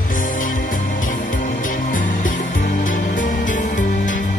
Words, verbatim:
(no speech)